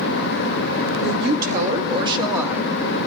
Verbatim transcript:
Will you tell her, or shall I?